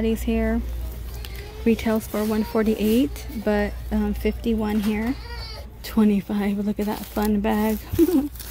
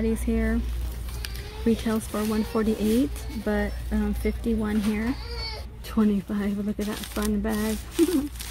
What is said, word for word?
These here retails for one forty-eight, but um, fifty-one here. twenty-five. Look at that fun bag.